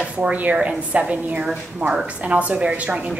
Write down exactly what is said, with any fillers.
four-year and seven-year marks, and also very strong